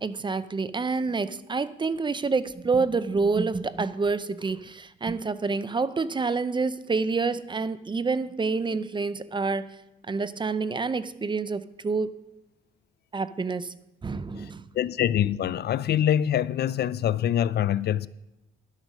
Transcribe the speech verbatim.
Exactly. And next, I think we should explore the role of the adversity and suffering, how to challenges, failures, and even pain influence our understanding and experience of true happiness. That's a deep one. I feel like happiness and suffering are connected.